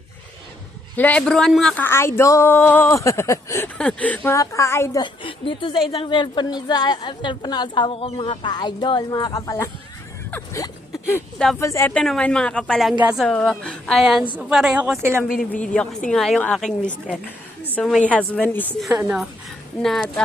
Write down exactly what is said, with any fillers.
Hello everyone mga ka-idol. Mga ka-idol. Dito sa isang cellphone ni sa cellphone ng asawa ko mga ka-idol, mga kapalang. Tapos eto naman mga kapalangga. So ayan, so pareho ko silang binibideo kasi nga yung aking mister. So my husband is ano, not